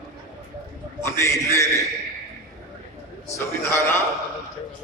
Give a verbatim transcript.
ಮೊನ್ನೆ ಇಲ್ಲೇ ಸಂವಿಧಾನ